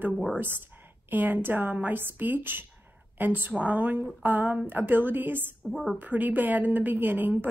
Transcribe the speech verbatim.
the worst. And uh, my speech and swallowing um, abilities were pretty bad in the beginning, but